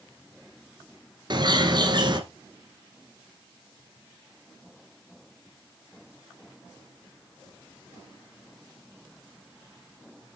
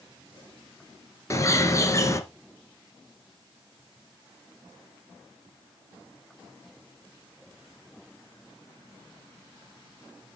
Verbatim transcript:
(no speech)